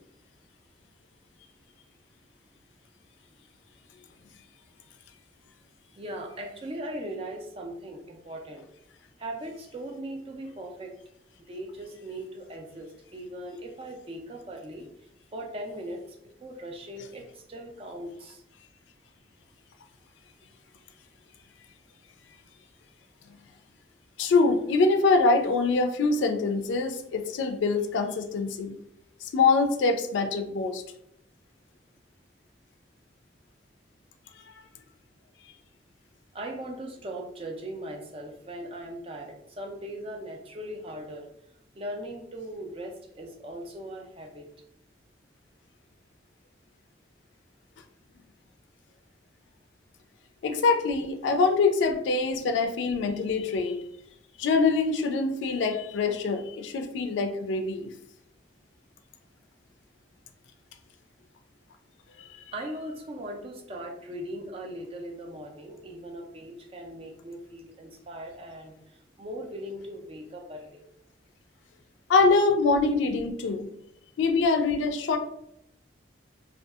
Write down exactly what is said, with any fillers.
Yeah, actually, I realized something important. Habits don't need to be perfect, they just need to exist. Even if I wake up early for ten minutes before rushing, it still counts. True, even if I write only a few sentences, it still builds consistency. Small steps matter most. I want to stop judging myself when I am tired. Some days are naturally harder. Learning to rest is also a habit. Exactly, I want to accept days when I feel mentally drained. Journaling shouldn't feel like pressure, it should feel like relief. I also want to start reading a little in the morning. Even a page can make me feel inspired and more willing to wake up early. I love morning reading too. Maybe I'll read a short